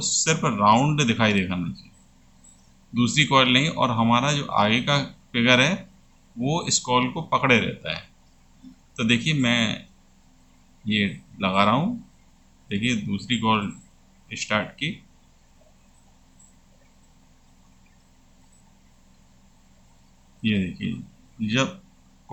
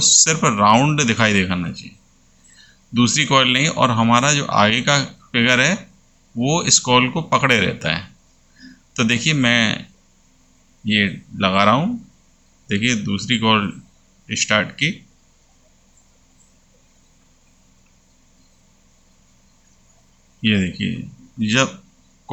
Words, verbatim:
सिर्फ राउंड दिखाई देना चाहिए, दूसरी कॉइल नहीं, और हमारा जो आगे का फिगर है वो इस कॉइल को पकड़े रहता है। तो देखिए मैं ये लगा रहा हूँ, देखिए दूसरी कॉइल स्टार्ट की, ये देखिए जब